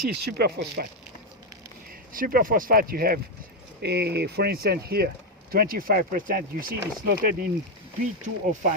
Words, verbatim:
See superphosphate. Superphosphate you have, a, for instance here, twenty-five percent, you see it's noted in P two O five.